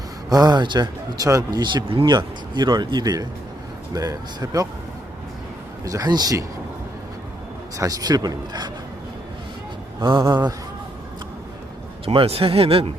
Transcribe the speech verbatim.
아, 이제 이천이십육년 일월 일일 네, 새벽 이제 한 시 사십칠 분입니다. 아, 정말 새해는